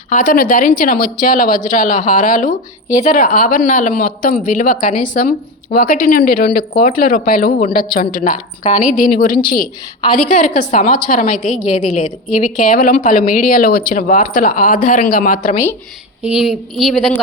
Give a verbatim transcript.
అతను ధరించిన ముత్యాల వజ్రాల హారాలు ఇతర ఆభరణాల మొత్తం విలువ కనీసం ఒకటి నుండి రెండు కోట్ల రూపాయలు ఉండొచ్చు అంటున్నారు. కానీ దీని గురించి అధికారిక సమాచారం అయితే ఏదీ లేదు. ఇవి కేవలం పలు మీడియాలో వచ్చిన వార్తల ఆధారంగా మాత్రమే ఈ ఈ విధంగా